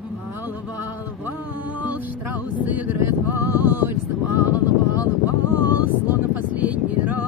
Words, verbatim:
Вал, вал, вал, Штраус играет вальс, вал, вал, вал, слон последний раз.